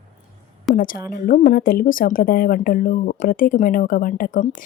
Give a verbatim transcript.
మన ఛానల్లో మన తెలుగు సాంప్రదాయ వంటల్లో ప్రత్యేకమైన ఒక వంటకం